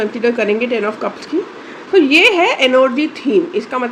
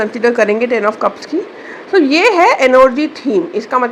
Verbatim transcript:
Consider करेंगे ten of cups की। तो ये है एनर्जी थीम। इसका मतलब